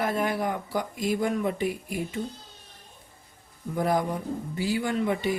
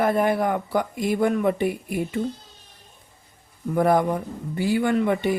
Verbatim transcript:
आ जाएगा आपका ए वन बटे ए टू बराबर बी वन बटे